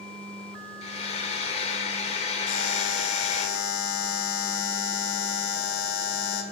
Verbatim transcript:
(no speech)